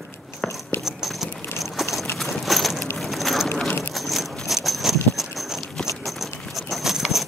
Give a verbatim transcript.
(no speech)